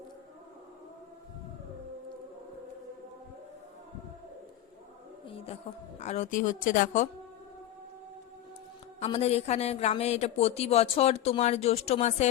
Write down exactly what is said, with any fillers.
এই দেখো আরতি হচ্ছে। দেখো আমাদের এখানে গ্রামে এটা প্রতি বছর তোমার জ্যৈষ্ঠ মাসে